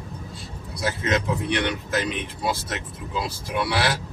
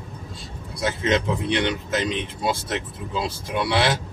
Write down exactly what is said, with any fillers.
Za chwilę powinienem tutaj mieć mostek w drugą stronę.